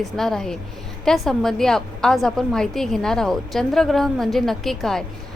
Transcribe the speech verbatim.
दिसणार आहे, त्यासंबंधी आज आपण माहिती घेणार आहोत. चंद्रग्रहण म्हणजे नक्की काय